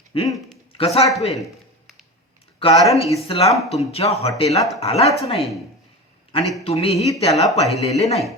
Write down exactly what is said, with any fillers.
हम्म कसं आठवेल? कारण इस्लाम तुमच्या हॉटेलात आलाच नाही आणि तुम्हीही त्याला पाहिलेले नाही.